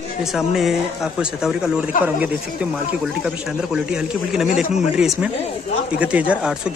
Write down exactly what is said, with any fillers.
ये सामने आपको शतावरी का लोड दिखा रहा होंगे, देख सकते हो माल की क्वालिटी काफी शानदार क्वालिटी, हल्की फुल्की नमी देखने को मिल रही है इसमें। इकतीस हजार आठ सौ